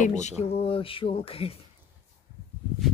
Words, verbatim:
Темечки щелкает.